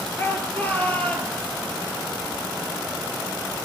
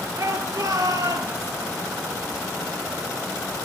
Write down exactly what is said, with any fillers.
(no speech)